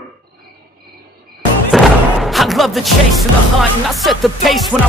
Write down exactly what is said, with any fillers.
I love the chase and the hunt, and I set the pace when I